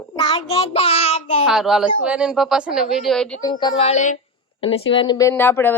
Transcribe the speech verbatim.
સારું હાલો, શિવાની પપ્પા છે ને વિડીયો એડિટિંગ કરવાળે અને શિવાની બેન ને આપણે